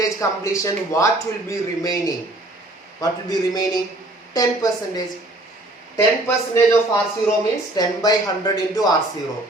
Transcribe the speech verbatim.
completion, what will be remaining? What will be remaining? ten percent. ten percent of R zero means ten by one hundred into R zero.